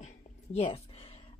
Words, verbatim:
Yes.